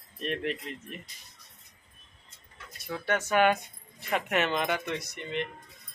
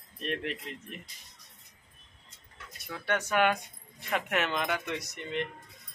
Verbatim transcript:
ये देख लीजिए, छोटा सा छत है हमारा, तो इसी में